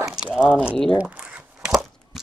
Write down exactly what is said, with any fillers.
John Eater.